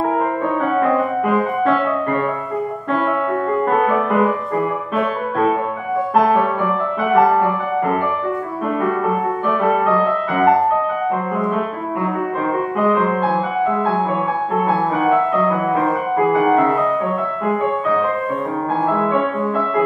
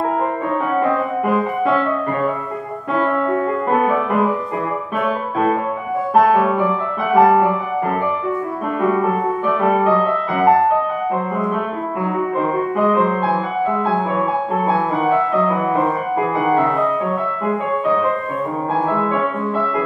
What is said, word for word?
(no speech)